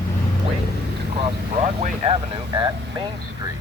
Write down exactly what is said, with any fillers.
Wait to cross Broadway Avenue at Main Street.